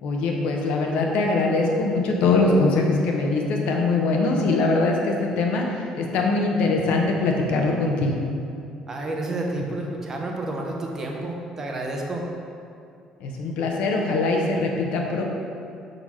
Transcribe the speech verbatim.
Oye, pues la verdad te agradezco mucho todos los consejos que me diste, están muy buenos y la verdad es que este tema está muy interesante platicarlo contigo. Ay, gracias a ti por escucharme, por tomarte tu tiempo. Te agradezco. Es un placer, ojalá y se repita pronto.